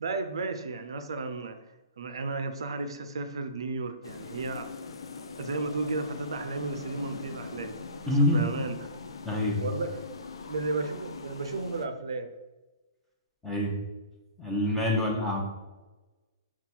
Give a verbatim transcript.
طيب ماشي، يعني مثلا انا أنا بصراحه نفسي اسافر نيويورك. يعني هي زي ما تقول كده فتاة احلامي، بس دي منطقه احلامي بس مهم. بامان. ايوه. والله من اللي بشوف من اللي بشوفه في الافلام. ايوه، المال والأعب.